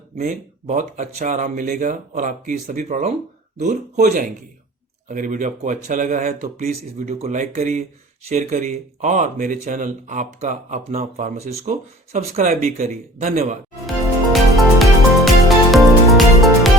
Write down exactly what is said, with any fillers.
में बहुत अच्छा आराम मिलेगा और आपकी सभी प्रॉब्लम दूर हो जाएंगी। अगर वीडियो आपको अच्छा लगा है तो प्लीज इस वीडियो को लाइक करिए, शेयर करिए और मेरे चैनल आपका अपना फार्मासिस्ट को सब्सक्राइब भी करिए। धन्यवाद।